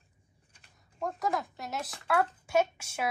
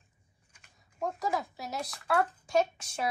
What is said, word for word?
We're gonna finish our picture.